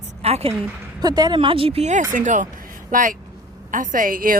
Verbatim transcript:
I can put that in my G P S and go. Like I say, if